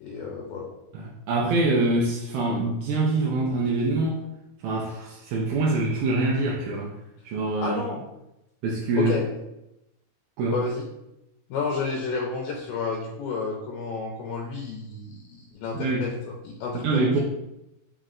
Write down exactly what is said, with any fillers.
Et heu, voilà. Ouais. Après, heu, si enfin, bien vivre un un événement, enfin, ça pour moi, ça veut tout et rien dire, tu vois? Genre, Ah heu, non! parce que OK. Ouais, quoi? vas-y. Non, non, j'allais j'allais rebondir sur, heu, du coup, heu, comment comment lui il il Mmh. interpète il Non, mais interprète pour